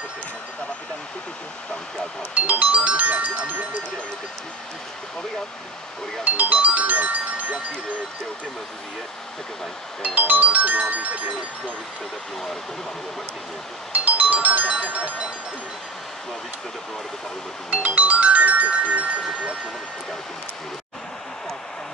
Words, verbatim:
Estava aqui dando tudo isso. Está um bocado rápido. Obrigado. Obrigado pelo braço também. E a seguir é o tema do dia, saca bem. Se não há visto stand-up na hora, quando fala da Martinha. Não há visto stand-up na hora, quando fala da Martinha. Estamos a explicar aqui no